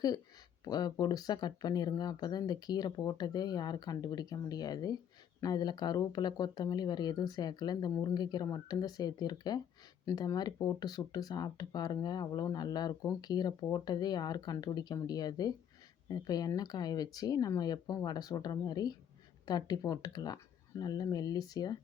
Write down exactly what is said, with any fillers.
அளவுக்கு பொடுசாக கட் பண்ணிடுங்க. அப்போ தான் இந்த கீரை போட்டதே யாரும் கண்டுபிடிக்க முடியாது. நான் இதில் கருவேப்பிலை, கொத்தமல்லி வேறு எதுவும் சேர்க்கல. இந்த முருங்கைக்கீரை மட்டும்தான் சேர்த்திருக்கேன். இந்த மாதிரி போட்டு சுட்டு சாப்பிட்டு பாருங்கள், அவ்வளோ நல்லாயிருக்கும். கீரை போட்டதே யாரும் கண்டுபிடிக்க முடியாது. இப்போ எண்ணெய் காய வச்சு நம்ம எப்போ வடை சுடுற மாதிரி தட்டி போட்டுக்கலாம். நல்ல மெல்லிசையாக